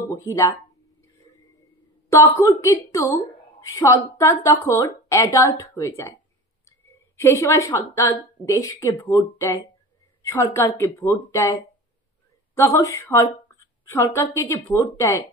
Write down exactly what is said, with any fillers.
মহিলা। তখন কিন্তু সন্তান তখন অ্যাডাল্ট হয়ে যায়। সেই সময় সন্তান দেশকে ভোট দেয়, সরকারকে ভোট দেয়। তখন সরকারকে যে ভোট দেয়